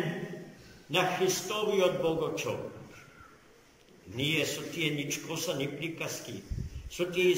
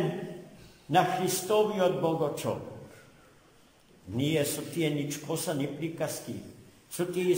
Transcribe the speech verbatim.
na Christovi od Bogočov. Nie sú tie nič kosané príkazky. Sú tie